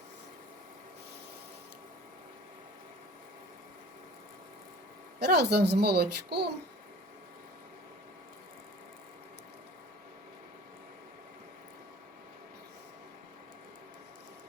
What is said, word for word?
Разом з молочком